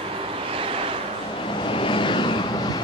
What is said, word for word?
(no speech)